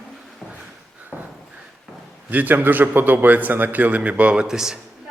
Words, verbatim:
Дітям дуже подобається на килимі бавитись.